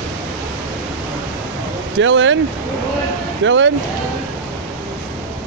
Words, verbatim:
Dylan? Dylan?